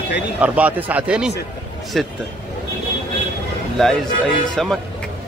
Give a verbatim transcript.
أربعة تسعة تاني ستة. اللي عايز أي سمك